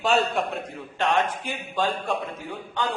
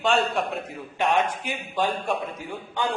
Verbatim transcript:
बल का प्रतिरोध, चार्ज के बल का प्रतिरोध